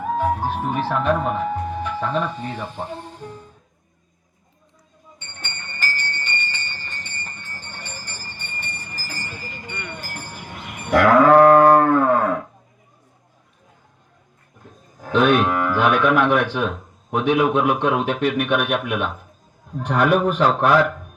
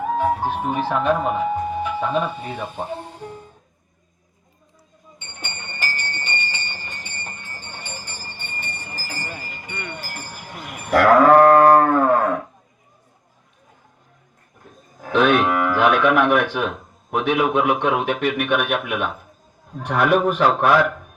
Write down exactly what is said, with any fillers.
तुझी स्टोरी सांगा ना मला, सांगा ना प्लीज अप्पा. झाले का नांगरायचं? हो दे लवकर लवकर, उद्या पेरणी करायची आपल्याला. झालं हो सावकार.